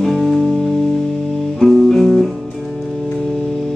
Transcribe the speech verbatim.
(no speech)